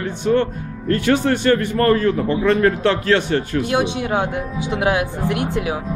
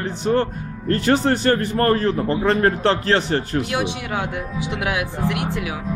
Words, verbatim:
Лицо и чувствую себя весьма уютно, по крайней мере, так я себя чувствую. Я очень рада, что нравится зрителю.